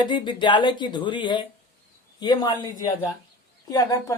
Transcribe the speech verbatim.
यदि विद्यालय की धुरी है, ये मान लीजिए जा कि अगर